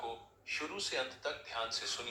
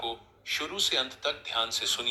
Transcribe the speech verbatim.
को शुरू से अंत तक ध्यान से सुनिए।